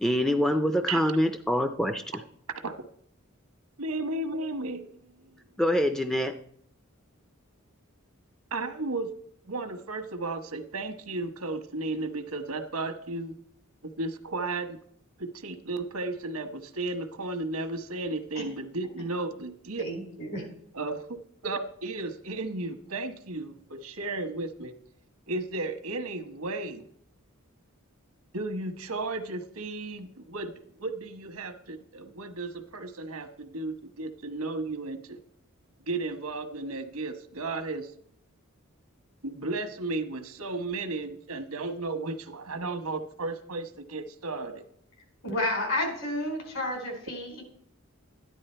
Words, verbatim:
Anyone with a comment or a question? Me, me, me, me. Go ahead, Jeanette. I was want to first of all say thank you, Coach Nina, because I thought you was this quiet, petite little person that would stay in the corner and never say anything, but didn't know the gift of who God is in you. Thank you for sharing with me. Is there any way, do you charge a fee? What what do you have to, what does a person have to do to get to know you and to get involved in their gifts? God has blessed me with so many and don't know which one. I don't know the first place to get started. Well, I do charge a fee